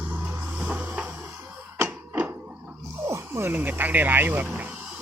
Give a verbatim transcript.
มือหนึ่งก็ตักได้หลายอยู่ครับ